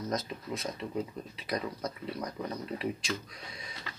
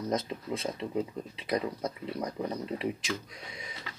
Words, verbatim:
enam belas, dua puluh satu, dua puluh dua, dua puluh tiga, dua puluh empat, dua puluh lima, dua puluh enam, dua puluh tujuh.